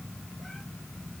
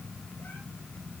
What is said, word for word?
(no speech)